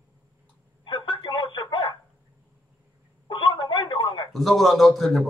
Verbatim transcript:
C'est ça qui moi je fais. Aujourd'hui, on a moins de Nous avons un autre très bien.